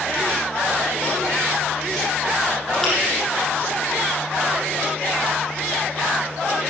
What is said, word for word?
(no speech)